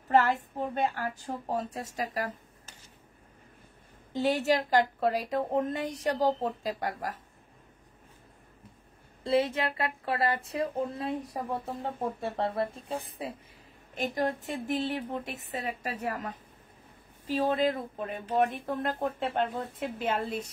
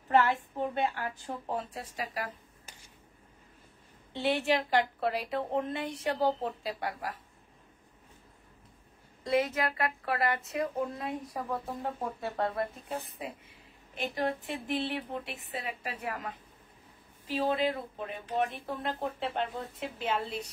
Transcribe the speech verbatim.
Price পড়বে আটশো পঞ্চাশ টাকা। লেজার কাট করা, এটা অন্য হিসাবেও পড়তে পারবা। লেজার কাট করা আছে, অন্য হিসাবেও তোমরা পড়তে পারবা, ঠিক আছে। এটা হচ্ছে দিল্লি বুটিক্স এর একটা জামা, পিওরের উপরে। বডি তোমরা করতে পারবো হচ্ছে বিয়াল্লিশ।